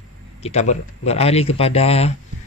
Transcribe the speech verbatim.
Kita ber, beralih kepada